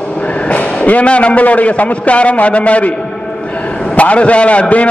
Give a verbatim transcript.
ஏன்னா நம்மளுடைய சம்ஸ்காரம் அந்த மாதிரி பாடசாலை அத்தியனம்